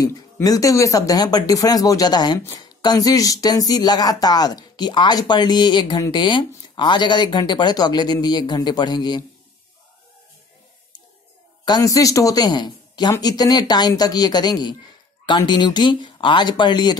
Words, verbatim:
मिलते हुए शब्द हैं पर डिफरेंस बहुत ज्यादा है। कंसिस्टेंसी लगातार, कि आज पढ़ लिए एक घंटे, आज अगर एक घंटे पढ़े तो अगले दिन भी एक घंटे पढ़ेंगे। कंसिस्ट होते हैं कि हम इतने टाइम तक ये करेंगे। कंटिन्यूटी, आज पढ़ लिए तो